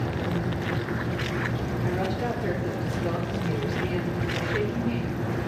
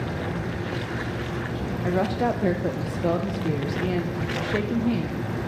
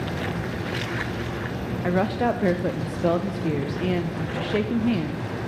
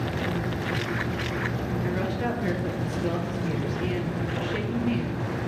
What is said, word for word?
I rushed out barefoot to dispel his fears and, shaking hands,